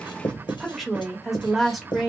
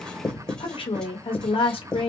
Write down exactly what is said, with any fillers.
Punctually as the last ray